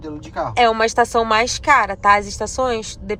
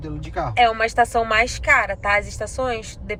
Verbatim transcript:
de carro. É uma estação mais cara, tá? As estações,